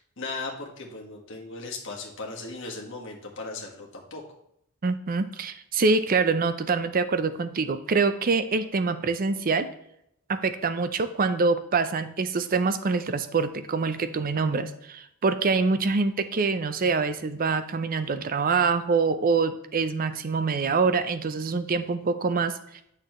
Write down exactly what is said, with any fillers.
Nada, porque pues no tengo el espacio para hacer y no es el momento para hacerlo tampoco. Ujú. Sí, claro, no, totalmente de acuerdo contigo. Creo que el tema presencial afecta mucho cuando pasan estos temas con el transporte, como el que tú me nombras, porque hay mucha gente que, no sé, a veces va caminando al trabajo o es máximo media hora, entonces es un tiempo un poco más